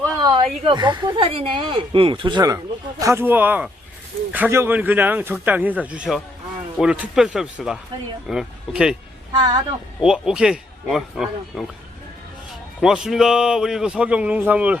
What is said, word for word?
와, 이거 먹고살이네. 응, 좋잖아. 네, 먹고살. 다 좋아. 응. 가격은 그냥 적당히 해서 주셔. 아. 오늘 특별 서비스다. 그래요? 응, 오케이. 다 아도. 오, 오케이. 어, 어, 어. 고맙습니다. 우리 그 서경 농산물